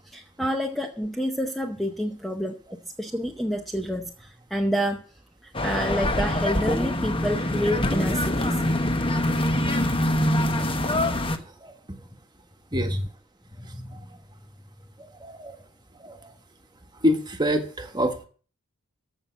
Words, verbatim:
uh, like uh, increases a breathing problem, especially in the children's and uh, uh, like the elderly people who live in our cities. Yes. Effect of